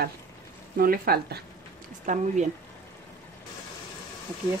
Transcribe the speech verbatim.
No le falta. Está muy bien. Aquí ya